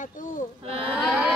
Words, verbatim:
wabarakatuh.